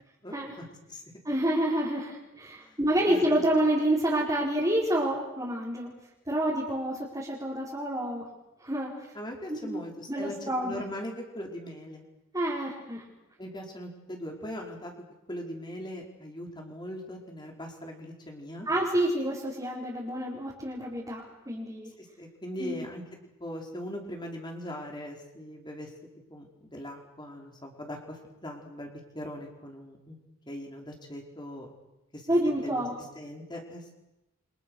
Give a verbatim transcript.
Ah. Magari se lo trovo nell'insalata di riso lo mangio, però tipo sott'aceto da solo, A me piace molto sia bello l'aceto strong. normale che quello di mele. Eh, eh. Mi piacciono tutte e due. Poi ho notato che quello di mele aiuta molto a tenere bassa la glicemia. Ah sì, sì, questo sì, ha delle buone ottime proprietà, quindi Sì, sì, quindi mh. anche tipo se uno prima di mangiare si bevesse tipo, mhmm, dell'acqua, non so, un po' d'acqua frizzante, un bel bicchierone con un un cucchiaino d'aceto che si Vedi un sente e non si po'. sente, eh sì.